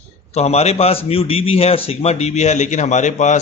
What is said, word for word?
तो हमारे पास mu D भी है और सिग्मा डी भी है, लेकिन हमारे पास